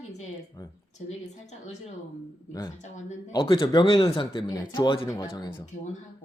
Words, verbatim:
이제 네. 저녁에 살짝 어지러움이 네. 살짝 왔는데 어 그렇죠. 명예현상 때문에 네, 좋아지는 과정에서 개원하고